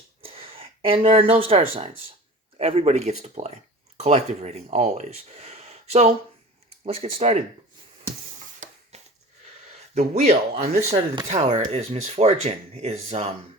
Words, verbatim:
And there are no star signs. Everybody gets to play. Collective reading, always. So, let's get started. The wheel on this side of the tower is misfortune, is um,